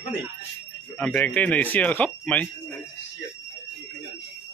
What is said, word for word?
Anh đẹp cái này xe khóc mày.